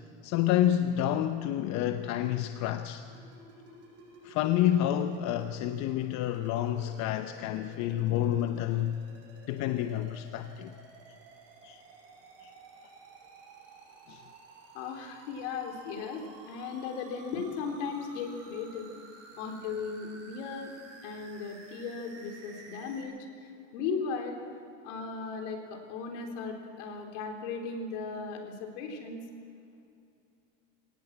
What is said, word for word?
sometimes down to a tiny scratch. Funny how a centimeter long scratch can feel monumental depending on perspective. Uh, yes, yes, and uh, the deadlines sometimes get creative, arguing wear and uh, tear versus damage. Meanwhile, uh, like uh, owners are uh, calculating the reservations